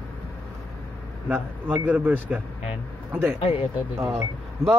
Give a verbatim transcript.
Na mag-reverse ka. And? Hindi. Ay, ito din. Oo.